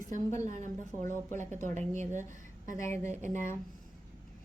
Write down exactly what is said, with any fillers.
ഡിസംബറിലാണ് നമ്മുടെ ഫോളോ അപ്പുകളൊക്കെ തുടങ്ങിയത്. അതായത് എന്നാ